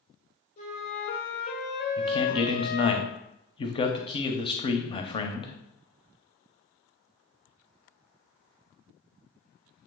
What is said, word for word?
You can't get in tonight. You've got the key of the street, my friend.